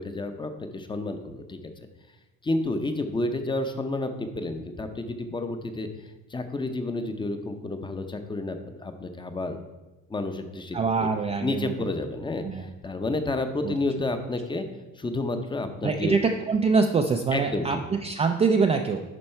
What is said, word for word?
বুয়েটে যাওয়ার পর আপনাকে সম্মান করলো, ঠিক আছে। কিন্তু এই যে বুয়েটে যাওয়ার সম্মান আপনি পেলেন, কিন্তু আপনি যদি পরবর্তীতে চাকরি জীবনে যদি ওরকম কোনো ভালো চাকরি না পান, আপনাকে আবার মানুষের দৃষ্টিতে একটু আবার ওই নিচে আগের পড়ে যাবেন, হ্যাঁ? হ্যাঁ, তার মানে তারা প্রতিনিয়ত অবশ্যই। আপনাকে শুধুমাত্র আপনার মানে যে এটা একটা কন্টিনিউয়াস প্রসেস। মানে একদম ঠিক। আপনাকে শান্তি দিবে না কেউ।